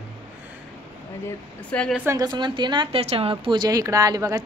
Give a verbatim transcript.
म्हणजे सगळं संघच म्हणते ना, त्याच्यामुळे पूजा इकडं आली बघा.